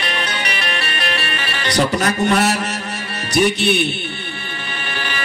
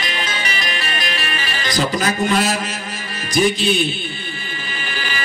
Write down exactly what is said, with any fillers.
सपना कुमार जे की